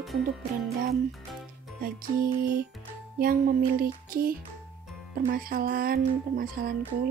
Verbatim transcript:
untuk berendam. Bagi yang memiliki permasalahan permasalahan kulit